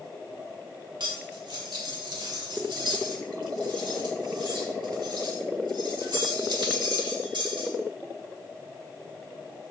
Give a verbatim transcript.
(no speech)